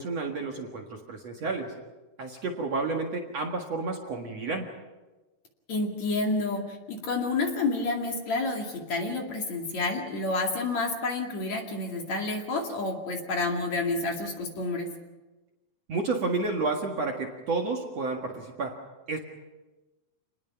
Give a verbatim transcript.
de los encuentros presenciales, así que probablemente ambas formas convivirán. Entiendo. Y cuando una familia mezcla lo digital y lo presencial, ¿lo hace más para incluir a quienes están lejos o pues para modernizar sus costumbres? Muchas familias lo hacen para que todos puedan participar. Es